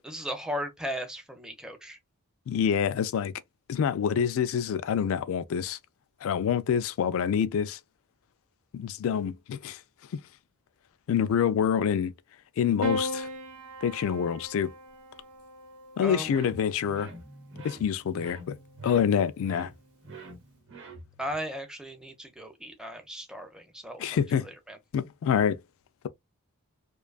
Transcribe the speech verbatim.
This is a hard pass from me, coach. Yeah, it's like it's not what is this? This is I do not want this. I don't want this. Why would I need this? It's dumb in the real world and in most fictional worlds too. Unless you're an Um, adventurer, it's useful there. But other than that, nah. I actually need to go eat. I'm starving, so I'll talk to you later, man. All right.